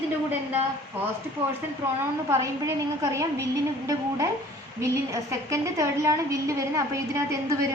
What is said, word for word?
ഇതിൻ്റെ കൂടെ എന്താ ഫസ്റ്റ് പേഴ്സൺ പ്രോണൗൺ എന്ന് പറയുമ്പോഴേ നിങ്ങൾക്കറിയാം വില്ലിൻ്റെ കൂടെ വില്ലിൻ സെക്കൻഡ് തേർഡിലാണ് വില്ല് വരുന്നത്. അപ്പോൾ ഇതിനകത്ത് എന്ത് വരും?